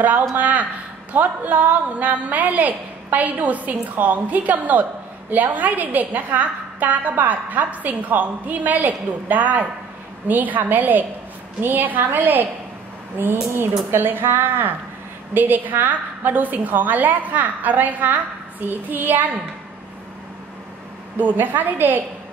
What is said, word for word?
เรามาทดลองนำแม่เหล็กไปดูดสิ่งของที่กำหนดแล้วให้เด็กๆนะคะกากบาททับสิ่งของที่แม่เหล็กดูดได้นี่ค่ะแม่เหล็กนี่ค่ะแม่เหล็กนี่ดูดกันเลยค่ะเด็กๆคะมาดูสิ่งของอันแรกค่ะอะไรคะสีเทียนดูดไหมคะเด็กๆ